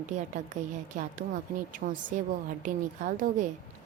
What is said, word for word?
हड्डी अटक गई है, क्या तुम अपनी चोंच से वो हड्डी निकाल दोगे?